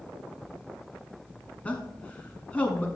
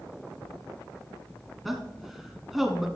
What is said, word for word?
Hah? How?